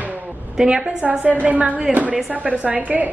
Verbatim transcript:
Tenía pensado hacer de mango y de fresa, pero ¿saben qué?